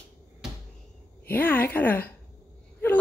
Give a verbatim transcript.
Yeah, I gotta